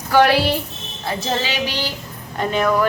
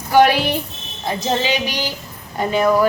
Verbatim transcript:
કળી, જલેબી અને